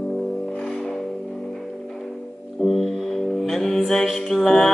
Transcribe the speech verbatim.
Men zegt la